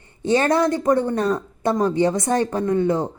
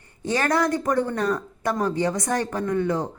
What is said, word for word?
ఏడాది పొడవునా తమ వ్యవసాయ పనుల్లో